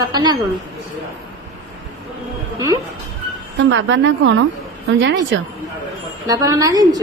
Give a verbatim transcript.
ବାପା ନା କଣ? ତମ ବାବା ନା କଣ ତମେ ଜାଣିଛ? ବାପାଙ୍କ ନାଁ ଜାଣିଛ?